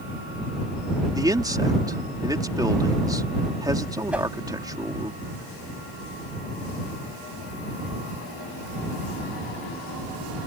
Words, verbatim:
The insect, in its buildings, has its own architectural rubric.